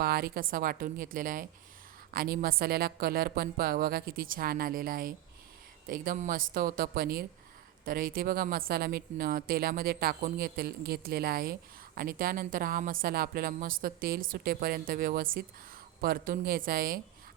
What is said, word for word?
बारीक असा वाटून घेतलेला आहे आणि मसाल्याला कलर पण प बघा किती छान आलेला आहे. तर एकदम मस्त होतं पनीर. तर इथे बघा मसाला मी तेलामध्ये टाकून घेतल घेतलेला आहे आणि त्यानंतर हा मसाला आपल्याला मस्त तेल सुटेपर्यंत व्यवस्थित परतून घ्यायचा आहे